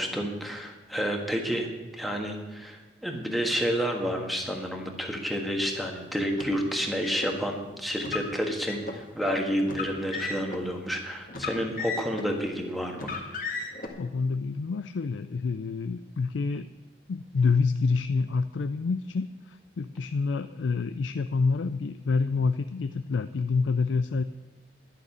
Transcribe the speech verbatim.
Konuştun. Ee, peki yani e, bir de şeyler varmış sanırım bu Türkiye'de işte hani direkt yurt dışına iş yapan şirketler için vergi indirimleri falan oluyormuş. Senin o konuda bilgin var mı? O konuda bilgim var. Şöyle, e, ülkeye döviz girişini arttırabilmek için yurt dışında e, iş yapanlara bir vergi muafiyeti getirdiler. Bildiğim kadarıyla sadece